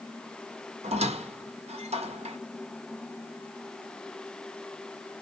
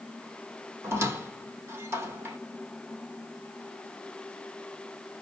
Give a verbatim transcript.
(no speech)